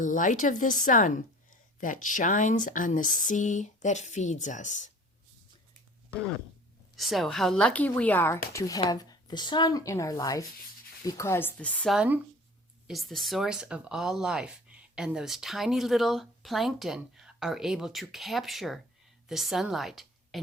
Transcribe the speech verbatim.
the light of the sun that shines on the sea that feeds us. So how lucky we are to have the sun in our life, because the sun is the source of all life, and those tiny little plankton are able to capture the sunlight